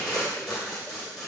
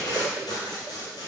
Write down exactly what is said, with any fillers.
(no speech)